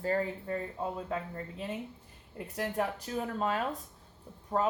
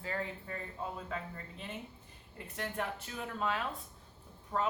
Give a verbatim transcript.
very, very all the way back in the very beginning. It extends out two hundred miles. The problem